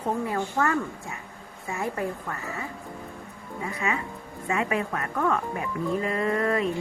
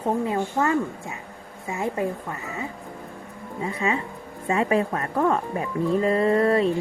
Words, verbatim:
โค้งแนวคว่ำจากซ้ายไปขวานะคะซ้ายไปขวาก็แบบนี้เลย